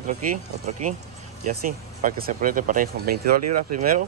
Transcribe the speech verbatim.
Otro aquí, otro aquí. Y así, para que se apriete parejo. veintidós libras primero.